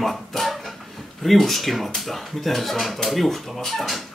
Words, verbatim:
riuskimatta. Miten se sanotaan? Riuhtamatta.